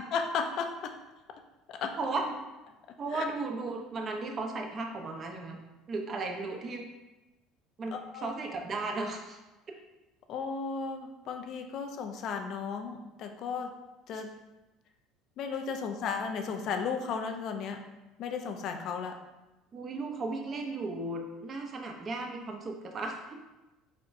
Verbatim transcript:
เพราะว่า เพราะว่าดู ดูวันนั้นที่เขาใส่ผ้าขาวม้าใช่ไหม หรืออะไรไม่รู้ที่ มัน เเขาใส่ออ กลับด้าน เนาะ โอ้ บางทีก็สงสารน้อง แต่ก็จะ ไม่รู้จะสงสารอันไหน สงสารลูกเขานะตอนเนี้ย ไม่ได้สงสารเขาแล้ว อุ๊ย ลูกเขาวิ่งเล่นอยู่หน้าสนามหญ้ามีความสุขจะตาย